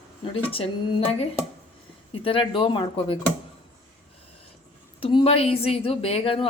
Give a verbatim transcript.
ನೋಡಿ ಚೆನ್ನಾಗಿ ಈ ಥರ ಡೋ ಮಾಡ್ಕೋಬೇಕು. ತುಂಬ ಈಸಿ ಇದು, ಬೇಗನೂ